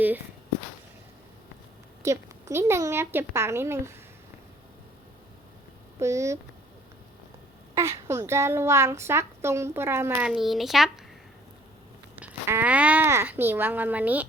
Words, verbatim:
เจ็บนิดนึงนะครับเจ็บปากนิดนึงปึ๊บอ่ะผมจะวางซักตรงประมาณนี้นะครับอ่านี่วางประมาณนี้